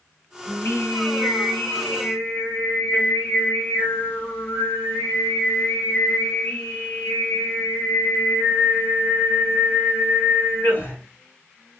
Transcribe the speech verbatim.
(no speech)